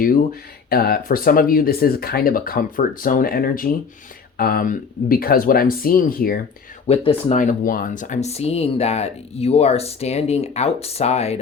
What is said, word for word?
do. Uh, for some of you, this is kind of a comfort zone energy, um, because what I'm seeing here with this Nine of Wands, I'm seeing that you are standing outside